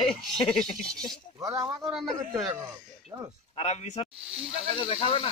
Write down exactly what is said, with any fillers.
ঘরে আমাকেও রান্না করতে হবে এখন আর আমি দেখাবে না